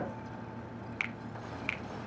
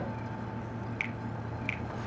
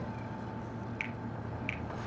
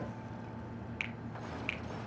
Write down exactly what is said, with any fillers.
(no speech)